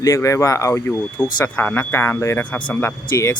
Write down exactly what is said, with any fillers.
เรียกได้ว่าเอาอยู่ทุกสถานการณ์เลยนะครับสำหรับ จี เอ็กซ์